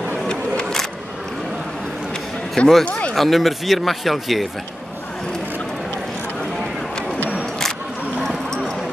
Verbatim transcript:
Je moet, aan nummer vier mag je al geven.